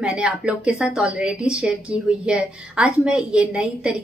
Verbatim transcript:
मैंने आप लोग के साथ ऑलरेडी शेयर की हुई है। आज मैं ये नई तरीके